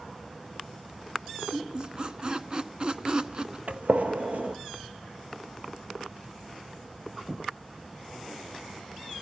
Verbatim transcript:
(no speech)